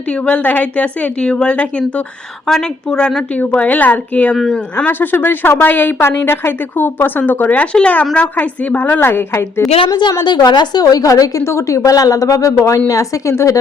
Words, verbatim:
Tubewell দেখাইতে আছে। এই টিউবওয়েলটা কিন্তু অনেক পুরানো টিউবওয়েল আর কি। আমার শ্বশুরবাড়ি সবাই এই পানিটা খাইতে খুব পছন্দ করে, আসলে আমরাও খাইছি, ভালো লাগে খাইতে। গ্রামে যে আমাদের ঘর আছে ওই ঘরে কিন্তু টিউবওয়েল আলাদাভাবে বয়নে আছে, কিন্তু এটা